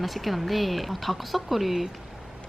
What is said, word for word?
맛있긴 한데 아, 다크서클이